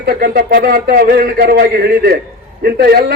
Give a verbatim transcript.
ಪದ ಅಂತ ಅವೇಳನಕರವಾಗಿ ಹೇಳಿದೆ. ಇಂಥ ಎಲ್ಲ